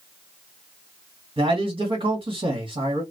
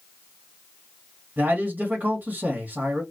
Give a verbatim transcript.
That is difficult to say, Cyrus.